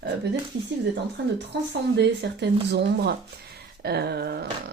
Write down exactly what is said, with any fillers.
Euh, peut-être qu'ici vous êtes en train de transcender certaines ombres. Euh,